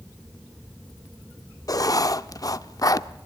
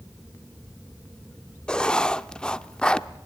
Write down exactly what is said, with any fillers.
(no speech)